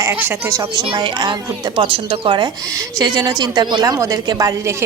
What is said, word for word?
একসাথে সবসময় ঘুরতে পছন্দ করে, সেই জন্য চিন্তা করলাম ওদেরকে বাড়ি রেখে